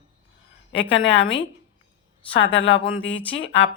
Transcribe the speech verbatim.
এখানে আমি সাদা লবণ দিয়েছি। আপ